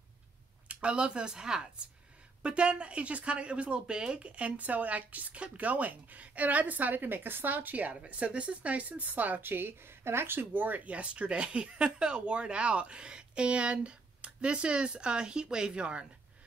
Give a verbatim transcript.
I love those hats. But then it just kind of, it was a little big, and so I just kept going. And I decided to make a slouchy out of it. So this is nice and slouchy, and I actually wore it yesterday. Wore it out. And this is uh, Heatwave yarn.